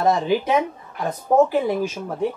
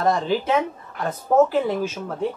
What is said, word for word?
written र spoken language मध्ये